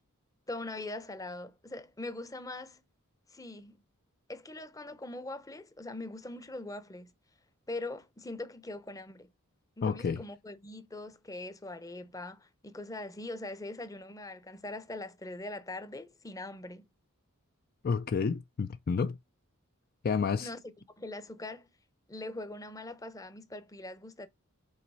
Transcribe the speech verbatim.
Toda una vida salado. O sea, me gusta más, sí. Es que los cuando como waffles, o sea, me gustan mucho los waffles, pero siento que quedo con hambre. En cambio, si Ok. como huevitos, queso, arepa y cosas así, o sea, ese desayuno me va a alcanzar hasta las tres de la tarde sin hambre. Ok, entiendo. Y No además, sé, como que el azúcar le juega una mala pasada a mis papilas gustativas.